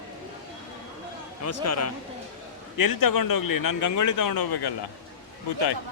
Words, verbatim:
ನಮಸ್ಕಾರ. ಎಲ್ಲಿ ತಗೊಂಡೋಗ್ಲಿ? ನಾನು ಗಂಗೊಳ್ಳಿ ತಗೊಂಡು ಹೋಗ್ಬೇಕಲ್ಲ ಭೂತಾಯಿ.